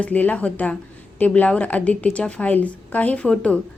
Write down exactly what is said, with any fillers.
बसलेला होता. टेबलावर आदित्यच्या फाईल्स, काही फोटो